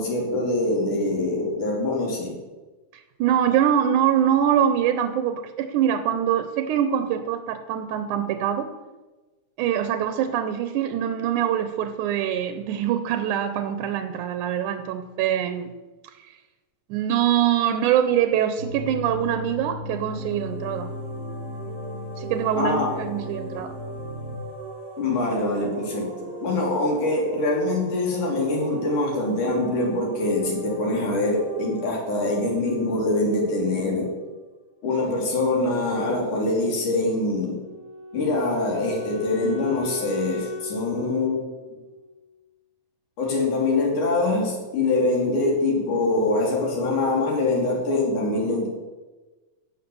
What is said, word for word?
Siempre de, de, de armonio, sí. No, yo no, no, no lo miré tampoco, porque es que mira, cuando sé que un concierto va a estar tan, tan, tan petado, eh, o sea, que va a ser tan difícil, no, no me hago el esfuerzo de, de buscarla para comprar la entrada, la verdad, entonces no, no lo miré, pero sí que tengo alguna amiga que ha conseguido entrada. Sí que tengo alguna ah, amiga que ha conseguido entrada. Vale, vale, perfecto. Bueno, aunque realmente eso también es un tema bastante amplio porque si te pones a ver, hasta ellos mismos deben de tener una persona a la cual le dicen, mira, este, te vendo, no sé, son ochenta mil entradas y le vende tipo, a esa persona nada más le vende treinta mil